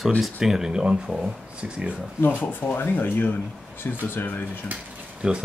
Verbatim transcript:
So this thing has been on for six years? Huh? No, for, for I think a year only, since the serialization.